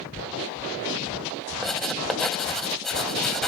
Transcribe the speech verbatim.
(no speech)